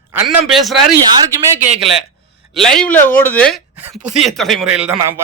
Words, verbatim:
அண்ணன் பேசுறாரு, யாருக்குமே கேட்கல. லைவ்ல ஓடுது. புதிய தலைமுறையில் தான் நான்